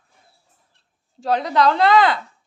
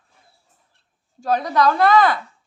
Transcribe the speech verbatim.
জলটা দাও না।